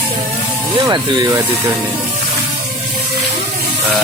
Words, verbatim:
Iya mati mati tuh nih.